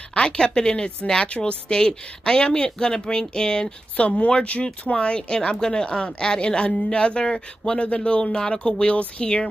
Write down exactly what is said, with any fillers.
I kept it in its natural state. I am going to bring in some more jute twine, and I'm going to um, add in another one of the little nautical wheels here.